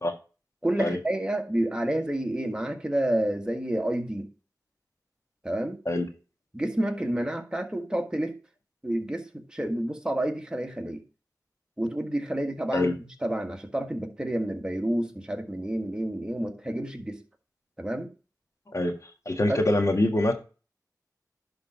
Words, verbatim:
صح. كل ايوه. خلايا بيبقى عليها زي ايه معاها كده، زي اي دي. تمام. حلو. جسمك المناعه بتاعته بتقعد تلف في الجسم، تش- بتبص على اي دي خليه خليه، وتقول دي الخليه دي تبعنا حلو. مش تبعنا، عشان تعرف البكتيريا من الفيروس مش عارف من ايه من ايه من ايه، وما تهاجمش الجسم. تمام. ايوه. عشان كده لما بيجوا